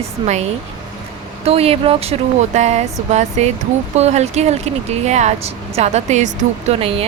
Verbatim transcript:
इक्कीस मई। तो ये व्लॉग शुरू होता है सुबह से। धूप हल्की हल्की निकली है आज, ज़्यादा तेज़ धूप तो नहीं है।